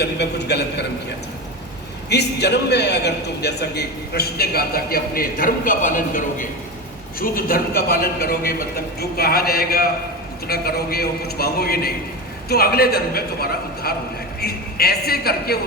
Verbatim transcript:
में कुछ गलत कर्म किया था। इस जन्म में अगर तुम, जैसा कि कृष्ण ने कहा था कि अपने धर्म का पालन करोगे, शुद्ध धर्म का पालन करोगे, मतलब जो कहा जाएगा उतना करोगे और कुछ मांगोगे नहीं, तो अगले जन्म में तुम्हारा उद्धार हो जाएगा। ऐसे करके